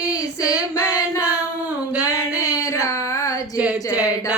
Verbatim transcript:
से मनाऊं गणराज चढ़ा